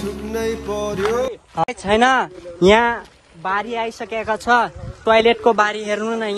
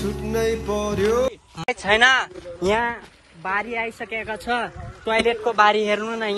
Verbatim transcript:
छुट्नै पर्यो छैन। यहाँ बारी आइसकेको छ, टोयलेटको बारी हेर्नु न।